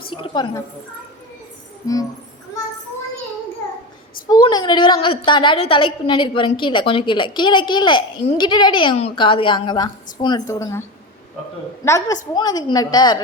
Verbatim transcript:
சீக்கிரம் பாருங்க. ம் ஸ்பூன் எங்கள் ரெடி வரும் அங்கே டாடி தலைக்கு பின்னாடி இருக்கு பாருங்க. கீழே கொஞ்சம் கீழே கீழே கீழே இங்கிட்ட டாடி உங்கள் காது அங்கே தான். ஸ்பூன் எடுத்து விடுங்க டாக்டர். ஸ்பூன் எதுக்கு டாக்டர்?